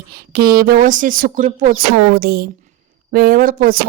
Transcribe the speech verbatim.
की व्यवस्थित सुखरूप पोच होऊ दे, वेळेवर पोच